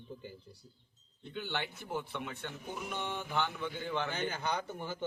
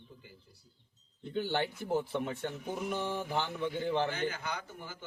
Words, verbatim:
तो त्यांच्याशी. इकडे लाईटची बहुत समस्या, पूर्ण धान वगैरे वारले. हात महत्व